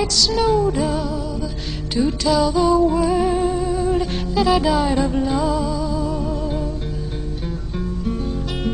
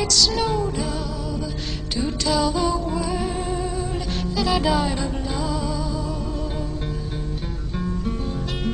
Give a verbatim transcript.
Snow dove to tell the world that I died of love.